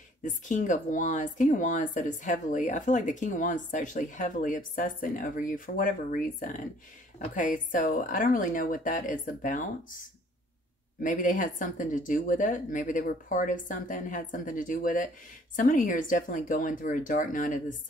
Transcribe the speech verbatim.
This King of Wands, King of Wands that is heavily, I feel like the King of Wands is actually heavily obsessing over you for whatever reason. Okay, so I don't really know what that is about. Maybe they had something to do with it. Maybe they were part of something, had something to do with it. Somebody here is definitely going through a dark night of the